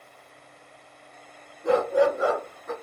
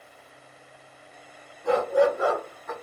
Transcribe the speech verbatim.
(no speech)